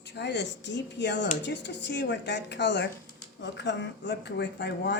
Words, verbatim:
Try this deep yellow just to see what that color will come look with my water.